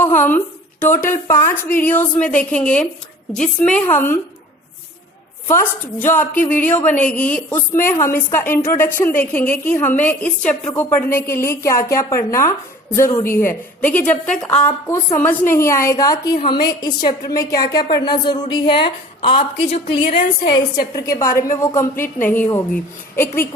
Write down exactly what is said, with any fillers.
तो हम टोटल पांच वीडियोस में देखेंगे, जिसमें हम फर्स्ट जो आपकी वीडियो बनेगी उसमें हम इसका इंट्रोडक्शन देखेंगे कि हमें इस चैप्टर को पढ़ने के लिए क्या क्या पढ़ना जरूरी है। देखिए, जब तक आपको समझ नहीं आएगा कि हमें इस चैप्टर में क्या क्या पढ़ना जरूरी है, आपकी जो क्लियरेंस है इस चैप्टर के बारे में वो कंप्लीट नहीं होगी। एक